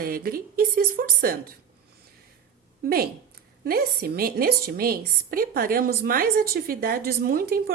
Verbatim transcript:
alegre e se esforçando. Bem, nesse me- neste mês, preparamos mais atividades muito importantes